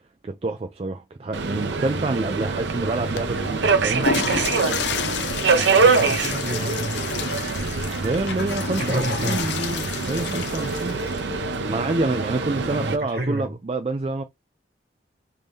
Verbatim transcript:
كانت تحفه بصراحه، كانت حاجة- يعني مختلفه عن اللي قبلها، حاسس اني بلعب لعبه جديده. Próxima estación, Los Leones. هي اللي هي خمسة وعشرين، هي خمسة وعشرين. ما عادي، انا انا كل سنه بتاع على طول ب- بنزل انا